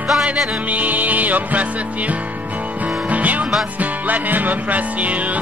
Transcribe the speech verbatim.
thine enemy oppresseth you, you must let him oppress you.